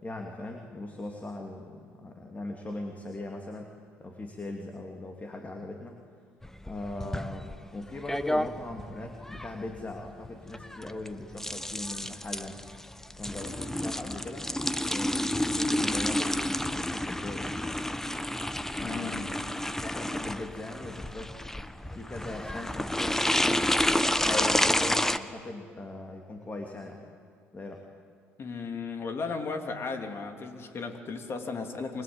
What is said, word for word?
يعني فاهم، نبص بص على نعمل شوبينج سريع مثلا لو في سيلز او لو في حاجه عجبتنا. آه وفي برضه مطعم هناك بتاع بيتزا، اعتقد ناس كتير قوي بتشكر فيه من محلا كان جربت قبل كده. البيتزا يعني في كذا اعتقد يكون كويس يعني. زي رأيك؟ والله انا موافق عادي، ما فيش مشكله. كنت لسه اصلا هسألك مثلا